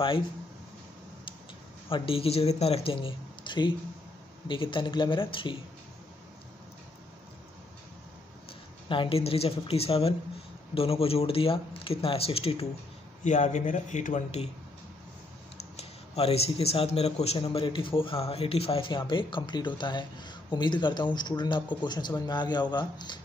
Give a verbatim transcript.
Five और D की जगह कितना रख देंगे थ्री। डी कितना निकला मेरा थ्री। नाइनटीन थ्री जा फिफ्टी सेवन, दोनों को जोड़ दिया कितना है सिक्सटी टू। ये आगे मेरा ए ट्वेंटी। और इसी के साथ मेरा क्वेश्चन नंबर एटी फोर हाँ एटी फाइव यहाँ पे कंप्लीट होता है। उम्मीद करता हूँ स्टूडेंट आपको क्वेश्चन समझ में आ गया होगा।